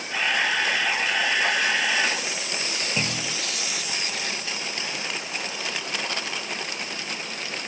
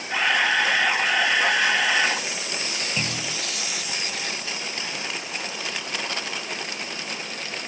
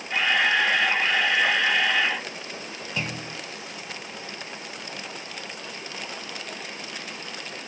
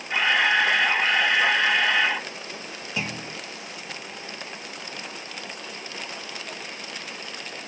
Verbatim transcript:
(no speech)